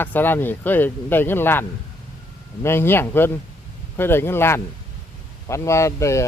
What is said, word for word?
ลักษณะนี้เคยได้เงินล้านแม่เหี้ยงเพิ่นเคยได้เงินล้านฝันว่าได้